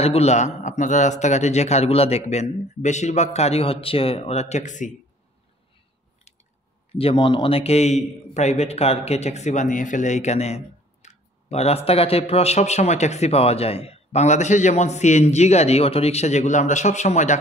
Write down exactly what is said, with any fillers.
কারগুলা আপনারা রাস্তাঘাটে যে কারগুলা দেখবেন বেশিরভাগ কারই হচ্ছে ওরা ট্যাক্সি। যেমন অনেকেই প্রাইভেট কারকে ট্যাক্সি বানিয়ে ফেলে এইখানে, বা রাস্তাঘাটে সব সময় ট্যাক্সি পাওয়া যায়। বাংলাদেশে যেমন সিএনজি গাড়ি, অটোরিকশা যেগুলো আমরা সব সময়